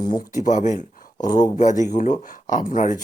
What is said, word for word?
মুক্তি পাবেন, রোগ ব্যাধিগুলো আপনার